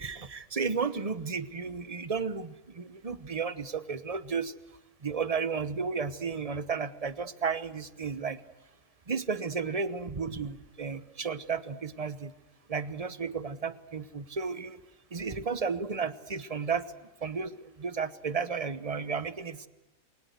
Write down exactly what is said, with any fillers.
So if you want to look deep, you you don't look you look beyond the surface, not just the ordinary ones. The people you are seeing, you understand that they're just carrying these things. Like this person himself, they don't even go to uh, church that on Christmas Day. Like they just wake up and start cooking food. So you, it's, it's because you're looking at it from that from those those aspects. That's why you are, you are making it